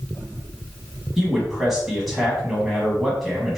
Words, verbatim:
he would press the attack no matter what damage